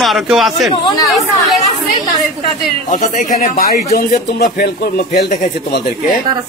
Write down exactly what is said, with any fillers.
আরো কেউ আছেন? অর্থাৎ এখানে বাইশ জন যে তোমরা ফেল ফেল দেখাইছে তোমাদেরকে,